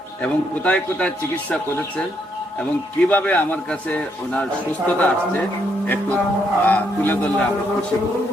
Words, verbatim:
এবং কোথায় কোথায় চিকিৎসা করেছেন এবং কিভাবে আমার কাছে ওনার সুস্থতা আসছে একটু তুলে ধরলে আমরা খুশি হব।